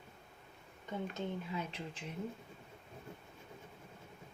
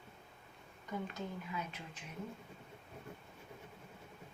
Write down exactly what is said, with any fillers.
contain hydrogen